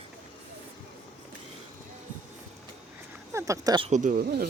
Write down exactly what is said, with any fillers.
А так теж ходили.